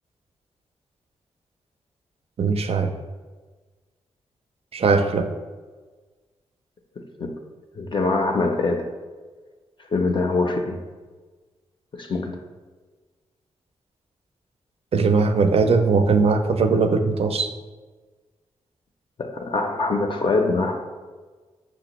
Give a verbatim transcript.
مش عارف. مش عارف، لا. اللي معاه أحمد آدم، الفيلم ده هو في إيه؟ اسمه كده. اللي مع أحمد آدم هو كان معاه في الرجل الأبيض المتوسط. أح- محمد فؤاد معاه.